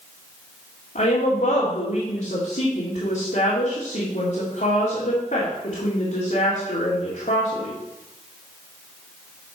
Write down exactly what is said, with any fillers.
I am above the weakness of seeking to establish a sequence of cause and effect between the disaster and the atrocity.